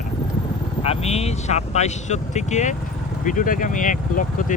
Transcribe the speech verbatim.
আমি সাতাইশশো থেকে ভিডিওটাকে আমি এক লক্ষতে